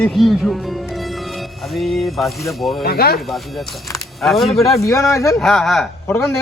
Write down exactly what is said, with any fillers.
দেখি এসো আমি বাসিটা বড় হয়েছে বাসিটা হ্যাঁ হ্যাঁ হ্যাঁ ফটোগ্রাফ